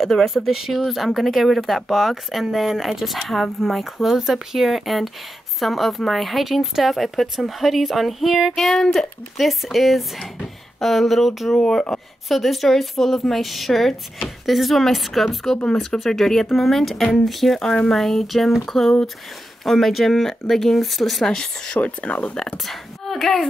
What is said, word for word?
the rest of the shoes. I'm gonna get rid of that box, and then I just have my clothes up here and some of my hygiene stuff. I put some hoodies on here, and this is a little drawer. So this drawer is full of my shirts. This is where my scrubs go, but my scrubs are dirty at the moment. And here are my gym clothes, or my gym leggings slash shorts and all of that. Oh guys,